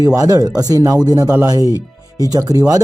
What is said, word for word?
वादळ असे नाव देण्यात आलं आहे. हे चक्रीवादळ